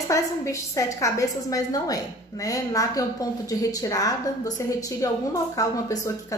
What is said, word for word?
Parece um bicho de sete cabeças, mas não é, né? Lá tem um ponto de retirada, você retira em algum local uma pessoa que